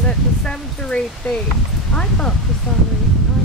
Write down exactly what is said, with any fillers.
the, the seventh or eighth day. I thought for some reason